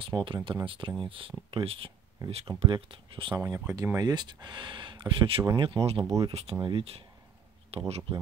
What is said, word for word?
просмотра интернет-страниц. Ну, то есть весь комплект, все самое необходимое есть. А все, чего нет, можно будет установить того же Play